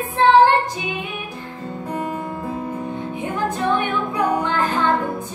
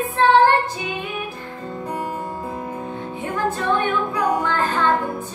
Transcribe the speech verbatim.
Solitude, even though you broke my heart.